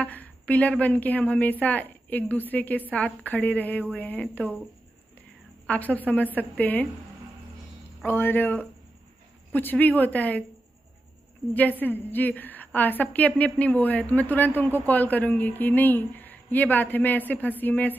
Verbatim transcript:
Pillar बन के हम हमेशा एक दूसरे के साथ खड़े रहे हुए हैं, तो आप सब समझ सकते हैं। और कुछ भी होता है, जैसे जी सबकी अपनी अपनी वो है, तो मैं तुरंत उनको कॉल करूँगी कि नहीं ये बात है, मैं ऐसे फंसी, मैं ऐसे